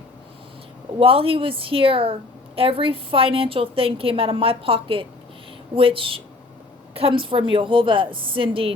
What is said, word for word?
While he was here, every financial thing came out of my pocket, which comes from Jehovah sending